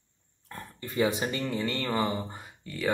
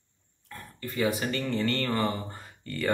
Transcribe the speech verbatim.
if you are sending any uh,